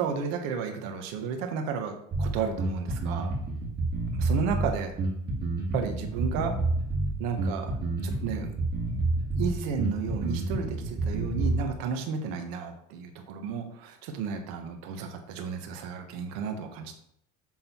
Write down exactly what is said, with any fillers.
踊りたければ行くだろうし、踊りたくなければ断ると思うんですが、その中でやっぱり自分がなんかちょっとね、以前のように一人で来てたようになんか楽しめてないなっていうところもちょっとね、あの遠ざかった情熱が下がる原因かなとは感じ